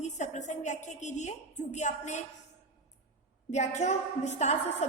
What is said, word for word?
सप्रसंग व्याख्या कीजिए, क्योंकि आपने व्याख्या विस्तार से